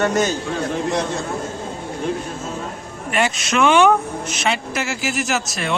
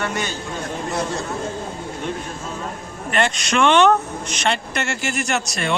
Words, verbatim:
একশো ষাট টাকা কেজি চাচ্ছে।